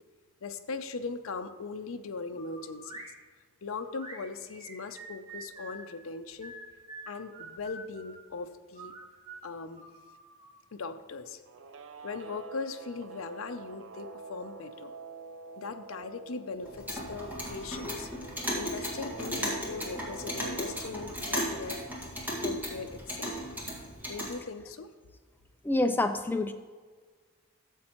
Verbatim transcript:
Respect shouldn't come only during emergencies. Long term policies must focus on retention and well being of the um, doctors. When workers feel va- valued, they perform better. That directly benefits the patients. Investing in healthcare workers is investing in the healthcare itself. Don't you think so? Yes, absolutely.